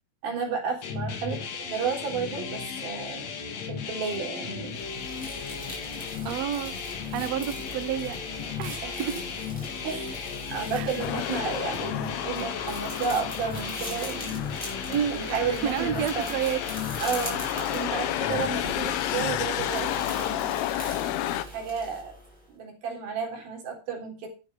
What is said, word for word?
أنا بقى في مرحلة دراسة برضه بس آه، في الكلية يعني. اه، انا برضو في الكلية. أعتقد إن إحنا يعني إذا خلصناها أفضل من كده نحاول إن إحنا هنعمل فيها مثلا ذكريات. أو نركز لما تيجي كده حاجة بنتكلم عليها بحماس أكتر من كده.